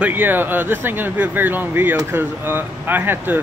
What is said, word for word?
But yeah, uh, this ain't gonna be a very long video because uh, I have to